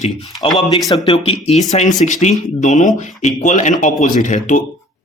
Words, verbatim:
जी। अब आप देख सकते हो कि e sin सिक्सटी दोनों इक्वल एंड ऑपोजिट है, तो